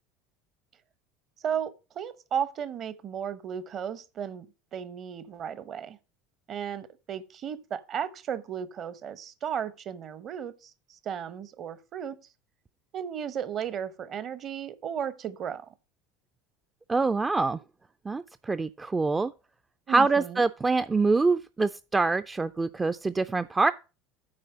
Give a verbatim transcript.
So, plants often make more glucose than they need right away. And they keep the extra glucose as starch in their roots, stems, or fruits and use it later for energy or to grow. Oh, wow. That's pretty cool. How does hmm the plant move the starch or glucose to different parts?